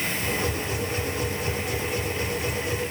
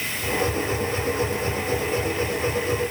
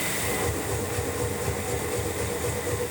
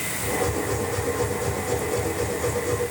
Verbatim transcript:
(no speech)